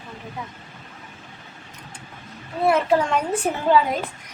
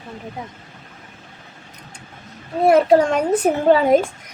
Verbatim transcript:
കണ്ടോട്ടാ. ഇനി ചേർക്കാൻ മരുന്ന് സിമ്പിളാണ് ഗൈസ്.